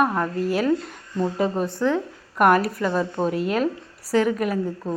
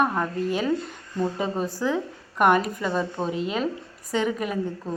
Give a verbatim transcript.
அவியல், முட்டைகோசு, cauliflower பொரியல், சிறுகிழங்கு கூ